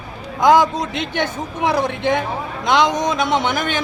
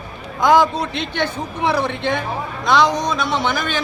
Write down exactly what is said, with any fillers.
ಹಾಗೂ D K Shivakumar ಅವರಿಗೆ ನಾವು ನಮ್ಮ ಮನವಿಯನ್ನು